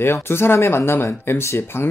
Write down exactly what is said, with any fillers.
두 사람의 만남은 엠씨 박명